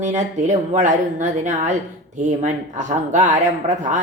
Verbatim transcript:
ഇനത്തിലും വളരുന്നതിനാൽ ധീമൻ അഹങ്കാരം പ്രധാന